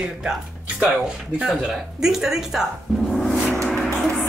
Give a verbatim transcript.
っていうか。来たよ。できたんじゃない？できたできた。